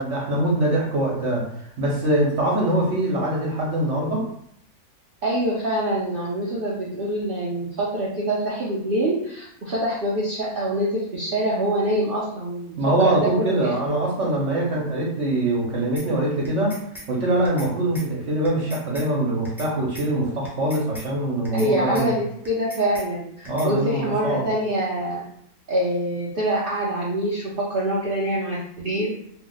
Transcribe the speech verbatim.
ده احنا متنا ضحك وقتها. بس انت عارف ان هو في العاده دي لحد النهارده؟ ايوه فعلا، عمته كانت بتقول من فتره كده صحي بالليل وفتح باب الشقه ونزل في الشارع وهو نايم اصلا، ما هو فكر على ده طول كله كده. بيحصل. انا اصلا لما هي كانت قالت لي وكلمتني وقالت لي كده، قلت لها لا، المفروض انت تقفلي باب الشقه دايما بالمفتاح وتشيلي المفتاح خالص عشان هي الموضوع ده ايه. عملت كده فعلا. اه لان وصحي الموضوع مرة صعب. تانية، آه، طلع قاعد على النيش وفكر ان هو كده نايم على السرير.